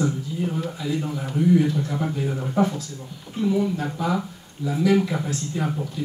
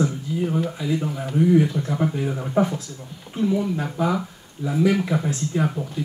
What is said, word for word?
ça veut dire aller dans la rue, être capable d'aller dans la rue. Pas forcément. Tout le monde n'a pas la même capacité à porter